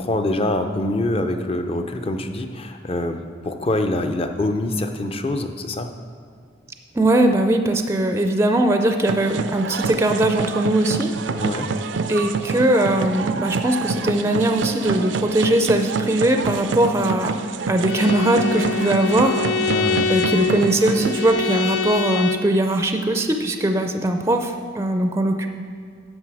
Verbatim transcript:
comprends déjà un peu mieux avec le le recul comme tu dis, heu, pourquoi il a il a omis certaines choses, c'est ça? Ouais, bah, oui, parce qu'évidemment, on va dire qu'il y avait un petit écart d'âge entre nous aussi et que, hem, bah, je pense que c'était une manière aussi de de protéger sa vie privée par rapport à à des camarades que je pouvais avoir, heu, qui le connaissaient aussi, tu vois? Puis il y a un rapport, heu, un petit peu hiérarchique aussi puisque, bah, c'était un prof, heu, donc en l'occu